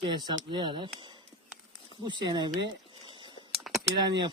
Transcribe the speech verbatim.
hesaplayalım. Bu sene bir piranha